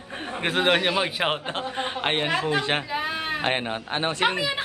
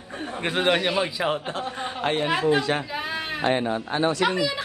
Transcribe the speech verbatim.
Gusto daw niya mag-shoutout. Ayan po siya. Ayan o. Ano, sinong...